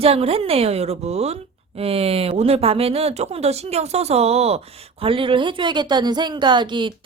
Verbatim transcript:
긴장을 했네요, 여러분. 예, 오늘 밤에는 조금 더 신경 써서 관리를 해줘야겠다는 생각이